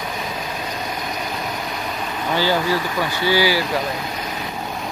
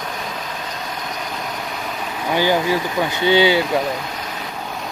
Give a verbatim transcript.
Aí a via do prancheiro, galera.